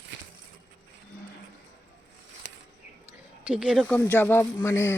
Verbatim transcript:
ঠিক এরকম জবা মানে